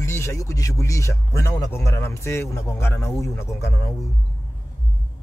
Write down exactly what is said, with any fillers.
lisha, hiyo kujishughulisha. Unaona unagongana na mzee, unagongana na huyu, unagongana na huyu.